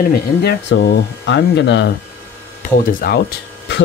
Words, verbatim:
element in there. So I'm gonna pull this out,